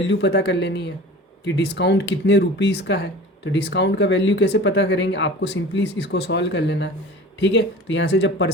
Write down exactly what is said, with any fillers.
Value पता कर लेनी है कि डिस्काउंट कितने रुपीज़ का है। तो डिस्काउंट का वैल्यू कैसे पता करेंगे, आपको सिंपली इसको सॉल्व कर लेना है, ठीक है। तो यहाँ से जब